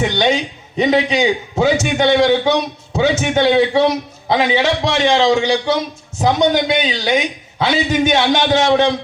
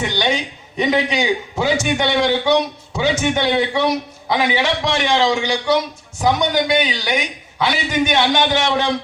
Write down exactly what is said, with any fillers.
இல்லை. இன்றைக்கு புரட்சி தலைவருக்கும் புரட்சி தலைவிக்கும் அண்ணன் எடப்பாடியார் அவர்களுக்கும் சம்பந்தமே இல்லை. அனைத்து இந்திய அண்ணா திராவிட